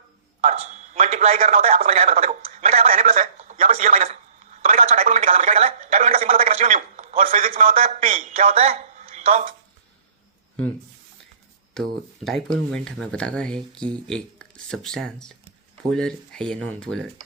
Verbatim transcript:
Charge multiply करना होता है आपस में। यहाँ पर देखो मैंने कहा यहाँ पर Na प्लस है, यहाँ पर Cl माइनस है, तो मैंने कहा अच्छा डायपोल मोमेंट निकालना। क्या निकाला है? डायपोल मोमेंट का सिंबल होता है केमिस्ट्री में म्यू और फिजिक्स में होता है P। क्या होता है? तो हम हम्म तो डायपोल मोमेंट हमें बताता है कि एक सब्सटेंस पोलर है या नॉन पोलर।